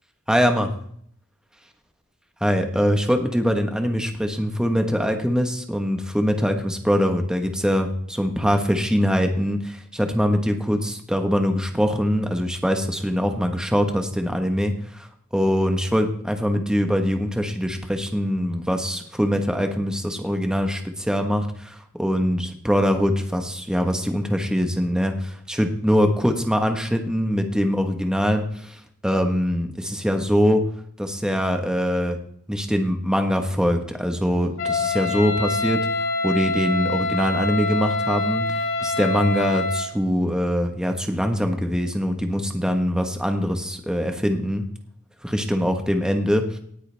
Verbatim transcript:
Hi Amma. Hi, äh, ich wollte mit dir über den Anime sprechen, Full Metal Alchemist und Full Metal Alchemist Brotherhood. Da gibt es ja so ein paar Verschiedenheiten. Ich hatte mal mit dir kurz darüber nur gesprochen. Also ich weiß, dass du den auch mal geschaut hast, den Anime. Und ich wollte einfach mit dir über die Unterschiede sprechen, was Full Metal Alchemist das Original speziell macht und Brotherhood, was, ja, was die Unterschiede sind, ne? Ich würde nur kurz mal anschnitten mit dem Original. Ähm, es ist ja so, dass er äh, nicht den Manga folgt. Also das ist ja so passiert, wo die den originalen Anime gemacht haben, ist der Manga zu, äh, ja, zu langsam gewesen und die mussten dann was anderes äh, erfinden, Richtung auch dem Ende.